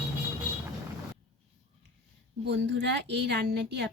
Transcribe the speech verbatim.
বন্ধুরা এই রান্নাটি